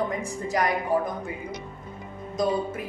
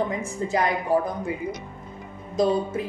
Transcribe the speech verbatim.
comments which I got on video. The pre